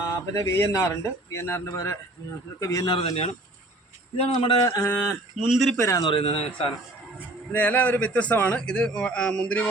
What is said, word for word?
പിന്നെ V N R ഉണ്ട്. V N ആറിൻ്റെ പേര് ഇതൊക്കെ വി എൻ ആർ തന്നെയാണ്. ഇതാണ് നമ്മുടെ മുന്തിരിപ്പര എന്ന് പറയുന്ന സാധനം. ഇതിൻ്റെ ഇല ഒരു വ്യത്യസ്തമാണ്. ഇത് മുന്തിരി